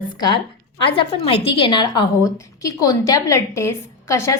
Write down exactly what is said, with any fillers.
नमस्कार, आज आपण माहिती घेणार आहोत की कोणत्या ब्लड टेस्ट कशा